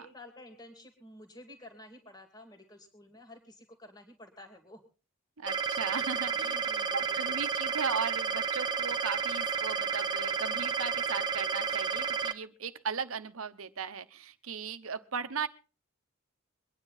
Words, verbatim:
तीन साल का इंटर्नशिप मुझे भी करना ही पड़ा था मेडिकल स्कूल में, हर किसी को करना ही पड़ता है वो। अच्छा। जी, जी, जी, बहुत जी। ज़रूरी चीज़ है और बच्चों को काफ़ी इसको मतलब गंभीरता के साथ करना चाहिए क्योंकि ये एक अलग अनुभव देता है कि अ, पढ़ना